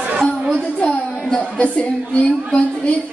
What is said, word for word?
I wanted to the, the same thing, but it